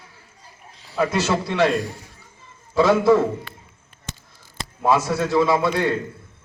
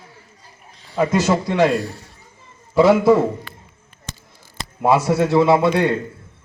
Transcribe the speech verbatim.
अतिशोक्ती नाही, परंतु माणसाच्या जीवनामध्ये